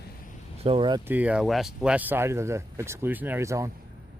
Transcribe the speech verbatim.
So we're at the uh, west west side of the exclusionary zone.